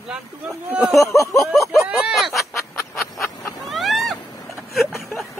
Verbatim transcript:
Gelantungan gua.